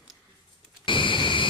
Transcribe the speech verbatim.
(no speech)